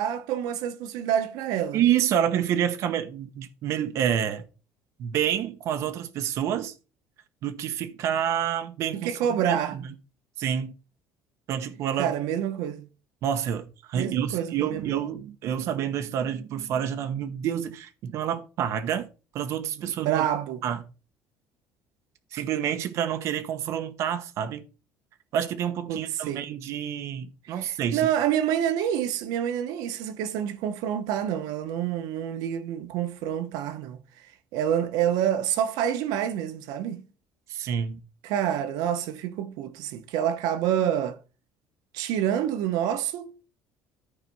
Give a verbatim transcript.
tomou essa responsabilidade para ela. E isso, ela preferia ficar me- me- é, bem com as outras pessoas do que ficar bem Do que consigo mesma, cobrar. né? Sim. Então, tipo, ela. Cara, mesma coisa. Nossa, eu, eu, Mesma coisa com a minha eu, mãe. eu, eu sabendo a história de por fora já tava, meu Deus. Então ela paga para as outras pessoas morarem Brabo. lá, simplesmente para não querer confrontar, sabe? Eu acho que tem um pouquinho Putz, também sei. de. Não sei se. Não, a minha mãe não é nem isso. Minha mãe não é nem isso, essa questão de confrontar, não. Ela não, não liga em confrontar, não. Ela, ela só faz demais mesmo, sabe? Sim. Cara, nossa, eu fico puto, assim, porque ela acaba tirando do nosso.